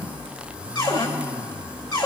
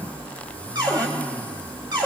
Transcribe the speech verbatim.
(no speech)